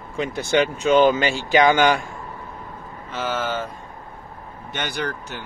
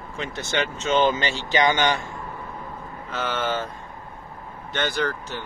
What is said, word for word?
quintessential Mexicana uh, desert and